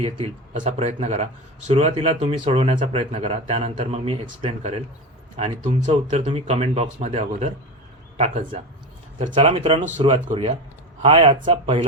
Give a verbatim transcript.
येतील असा प्रयत्न करा. सुरुवातीला तुम्ही सोडवण्याचा प्रयत्न करा, त्यानंतर मग मी एक्सप्लेन करेल आणि तुमचं उत्तर तुम्ही कमेंट बॉक्समध्ये अगोदर टाकत जा. तर चला मित्रांनो सुरुवात करूया. हा आजचा पहिला